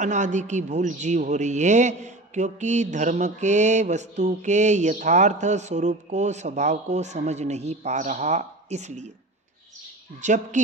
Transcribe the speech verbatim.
अनादि की भूल जीव हो रही है, क्योंकि धर्म के वस्तु के यथार्थ स्वरूप को, स्वभाव को समझ नहीं पा रहा इसलिए। जबकि